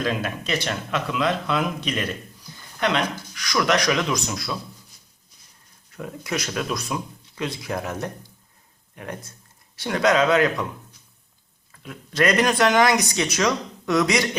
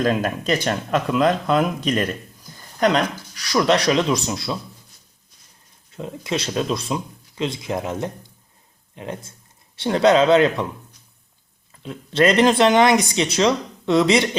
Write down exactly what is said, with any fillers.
üzerinden geçen akımlar hangileri? Hemen şurada şöyle dursun şu. Şöyle köşede dursun. Gözüküyor herhalde. Evet. Şimdi beraber yapalım. R bir'in üzerinden hangisi geçiyor? I bir